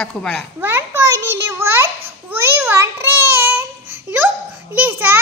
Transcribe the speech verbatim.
दाखव बाळा. one point eleven we want train. Look Lisa.